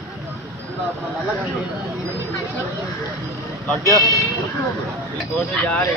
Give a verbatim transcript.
लग गया जा रहे